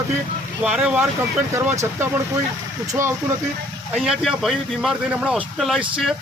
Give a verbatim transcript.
વારે કમ્પ્લેન કરવા છતાં પણ કોઈ પૂછવા આવતું નથી। અહીંયાથી આ ભાઈ બીમાર થઈને હમણાં હોસ્પિટલાઇઝ છે।